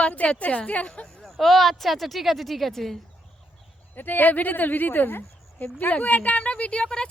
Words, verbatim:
আচ্ছা আচ্ছা ও আচ্ছা আচ্ছা ঠিক আছে ঠিক আছে এটা ভিডিও তোল ভিডিও তোল হেভি লাগছে এটা আমরা ভিডিও করে